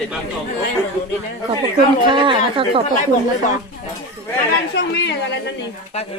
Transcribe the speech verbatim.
ขอบคุณค่ะนะคะขอบคุณนะคะกำลังช่วงแม่อะไรนั่นนี่